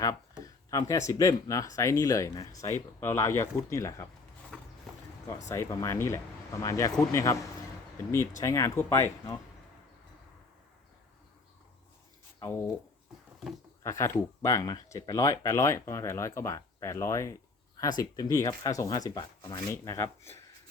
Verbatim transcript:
ครับทำแค่สิบเล่มนะไซส์นี้เลยนะไซส์ราวๆยาคุดนี่แหละครับก็ไซส์ประมาณนี้แหละประมาณยาคุดนี่ครับเป็นมีดใช้งานทั่วไปเนาะเอาราคาถูกบ้างนะเจ็ดแปดร้อยแปดร้อยประมาณแปดร้อยก็บาทแปดร้อยห้าสิบเต็มที่ครับค่าส่งห้าสิบบาทประมาณนี้นะครับ